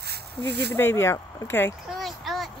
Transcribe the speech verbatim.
You can get the baby out. Okay. I like, I like